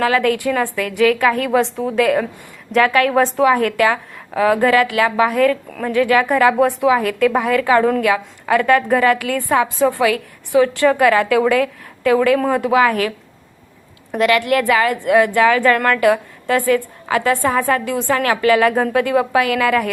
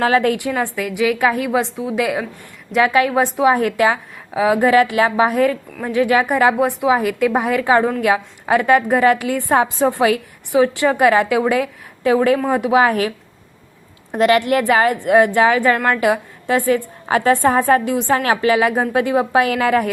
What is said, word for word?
कोणाला द्यायची नसते. जे काही वस्तू दे ज्या काही वस्तू आहेत त्या घरातल्या बाहेर म्हणजे ज्या खराब वस्तू आहेत ते बाहेर काढून घ्या. अर्थात घरातली साफसफाई स्वच्छ करा, तेवढे तेवढे महत्त्व आहे. घरातल्या जाळ जाळ जळमाट तसेच आता सहा सात दिवसांनी आपल्याला गणपती बाप्पा येणार आहेत.